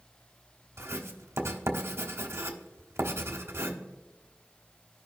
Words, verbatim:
(no speech)